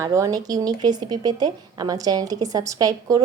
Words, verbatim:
আরও অনেক unique recipe পেতে আমার চ্যানেলটিকে সাবস্ক্রাইব করুন।